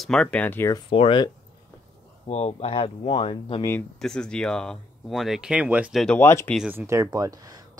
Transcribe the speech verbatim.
smart band here for it. Well, I had one. I mean, this is the uh, one that it came with. The, the watch piece isn't there, but